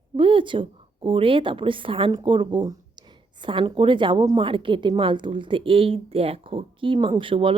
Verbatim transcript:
বুঝেছো? করে তারপরে স্নান করব, স্নান করে যাব মার্কেটে মাল তুলতে। এই দেখো কি মাংস বলো